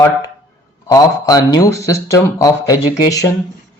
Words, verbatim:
of a new system of education